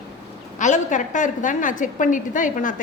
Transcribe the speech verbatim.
அளவு கரெக்டாக இருக்குதான்னு நான் செக் பண்ணிட்டு தான் இப்போ நான்